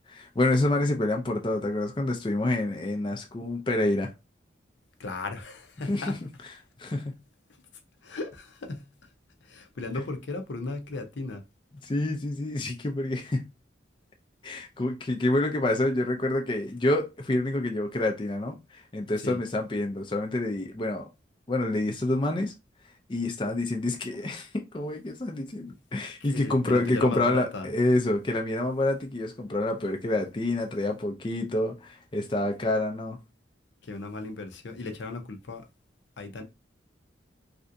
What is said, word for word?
Bueno, esos manes se pelean por todo. ¿Te acuerdas cuando estuvimos en, en Ascun Pereira? Claro. Peleando porque era por una creatina. Sí, sí, sí, sí, que porque. Como que- Qué bueno que pasó. Yo recuerdo que yo fui el único que llevó creatina, ¿no? Entonces todos me Sí. estaban pidiendo. Solamente le di, bueno, bueno, le di a estos dos manes y estaban diciendo, es que, ¿cómo es que estaban diciendo? Y que Que, que la compró, que tuya era más compraban la, barata. eso, que la mía era más barata y que ellos compraron la peor creatina, traía poquito, estaba cara, ¿no? Que una mala inversión. Y le echaron la culpa a Aidan.